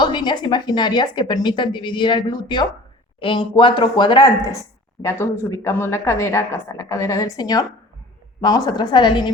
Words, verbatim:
dos líneas imaginarias que permitan dividir al glúteo en cuatro cuadrantes. Ya entonces ubicamos la cadera, acá está la cadera del señor. Vamos a trazar la línea